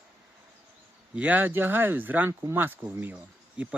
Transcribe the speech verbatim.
Я одягаю зранку маску вміло і